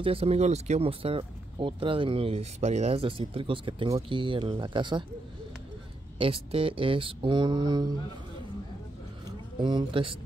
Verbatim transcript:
Buenos días amigos, les quiero mostrar otra de mis variedades de cítricos que tengo aquí en la casa. Este es un un